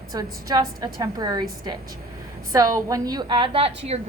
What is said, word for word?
So it's just a temporary stitch. So when you add that to your